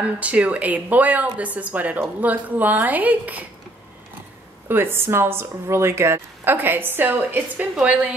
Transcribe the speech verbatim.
to a boil. This is what it'll look like. Ooh, it smells really good. Okay, so it's been boiling